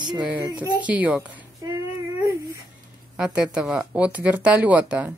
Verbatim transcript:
этот киек от этого, от вертолета.